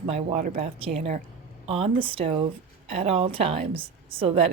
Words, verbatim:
my water bath canner on the stove at all times so that